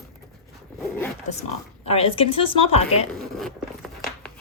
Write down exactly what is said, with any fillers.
the small. All right, let's get into the small pocket.